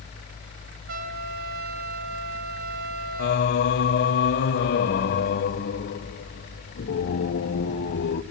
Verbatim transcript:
Oh.